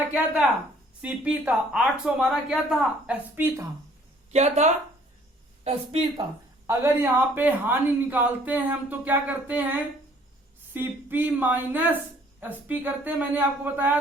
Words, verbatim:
क्या था? सीपी था। आठ सौ हमारा क्या था? एसपी था। क्या था? एसपी था। अगर यहाँ पे हानि निकालते हैं हम तो क्या करते हैं? सीपी माइनस एसपी करते हैं। मैंने आपको बताया